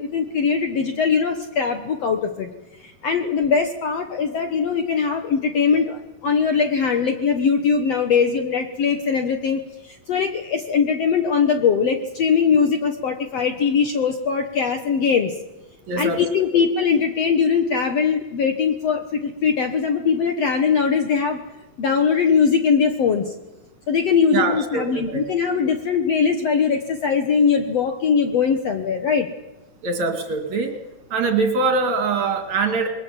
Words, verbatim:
You can create a digital, you know, scrapbook out of it. And the best part is that, you know, you can have entertainment on your like hand. Like you have YouTube nowadays, you have Netflix and everything. So like it's entertainment on the go, like streaming music on Spotify, TV shows, podcasts and games, Yes, and keeping absolutely. people entertained during travel, waiting for free free time. For example, people are traveling nowadays, they have downloaded music in their phones, so they can use it Yeah, for absolutely traveling. You right. can have a different playlist while you're exercising, you're walking, you're going somewhere, right? Yes, absolutely. And uh, before uh, uh, Android